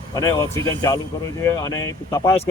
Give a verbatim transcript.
અને ઓક્સિજન ચાલુ કરવું જોઈએ અને તપાસ